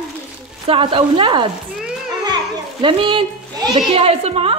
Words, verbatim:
ساعة أولاد. لمين؟ بدك إياها يا سمعة؟